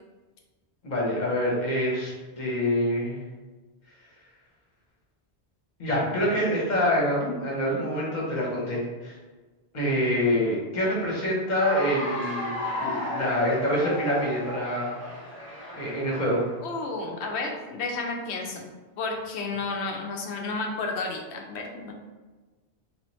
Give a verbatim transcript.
Vale, a ver, este... Ya, creo que esta en algún, en algún momento te la conté. Eh, ¿qué representa el, la, el cabeza de pirámide para, eh, en el juego? Uh, a ver, déjame pienso, porque no, no, no sé, no me acuerdo ahorita. A ver, no.